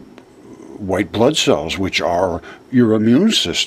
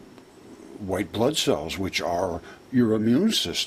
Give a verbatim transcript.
white blood cells, which are your immune system.